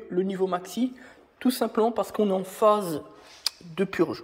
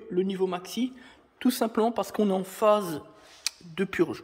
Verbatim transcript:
le niveau maxi, tout simplement parce qu'on est en phase de purge.